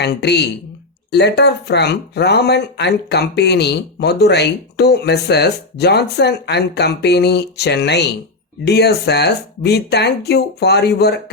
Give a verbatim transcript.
country. Letter from Raman and Company, Madurai to Messrs Johnson and Company, Chennai. Dear sirs, we thank you for your